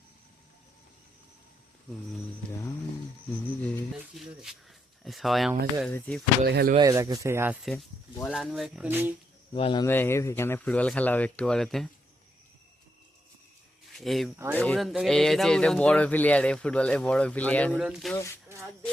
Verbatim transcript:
সবাই আমরা চলে এসেছি ফুটবল খেলবো। এদেরকে সেই আসছে বল আনবো এক্ষুনি, বল আনবো সেখানে ফুটবল খেলা হবে একটু পরেতে। এই বড় প্লেয়ার, এই ফুটবলের বড় প্লেয়ার।